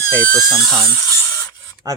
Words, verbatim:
paper sometimes.